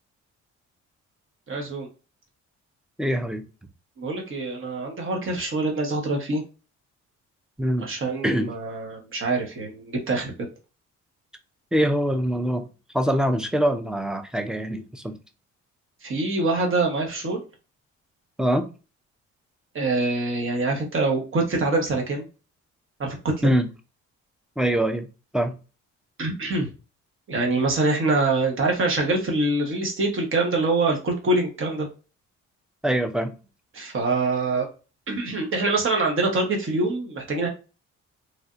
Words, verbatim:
عايزه. ايه يا حبيبي. بقول لك ايه، انا عندي حوار كده في الشغل اللي عايز اخد رايك فيه. مم. عشان ما مش عارف يعني جبت اخر بجد. ايه هو الموضوع؟ حصل لها مشكلة ولا حاجة يعني حصلت؟ في واحده معايا في الشغل. اه. آه يعني عارف انت لو كتله عدم سلكان، عارف الكتله دي. امم. ايوه ايوه فاهم. يعني مثلا احنا، انت عارف انا شغال في الريل استيت والكلام ده اللي هو الكولد كولينج الكلام ده. ايوه فاهم. ف احنا مثلا عندنا تارجت في اليوم محتاجين